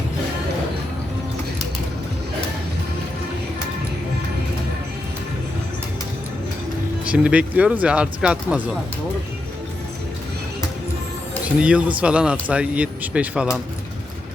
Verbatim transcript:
Şimdi bekliyoruz ya, artık atmaz onu. Şimdi yıldız falan atsa yetmiş beş falan